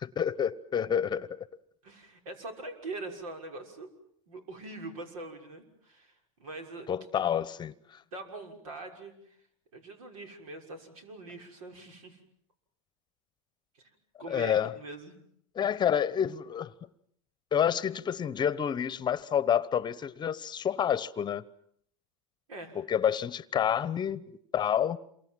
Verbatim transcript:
É só tranqueira, é só um negócio horrível pra saúde, né? Mas eh, Total, assim. dá vontade. Eu digo do lixo mesmo, tá sentindo lixo, sabe? Comer aquilo É, mesmo. é, cara, eu acho que, tipo assim, dia do lixo mais saudável talvez seja churrasco, né? É, Porque é bastante carne e tal.